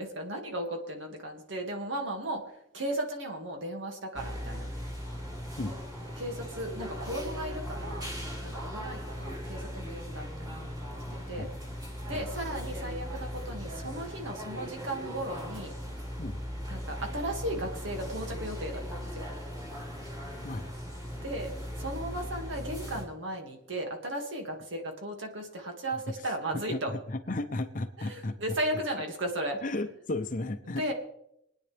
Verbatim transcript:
ですから何が起こってんのって感じで、でもママも警察にはもう電話したからみたいな、うん、警察なんか子供がいるから警察にいるんだみたいなで、でさらに最悪なことにその日のその時間頃に、うん、なんか新しい学生が到着予定だったんですよ、うん、でそのおばさんが玄関の前にいて新しい学生が到着して鉢合わせしたらまずいとで最悪じゃないですかそれ。そうですね。で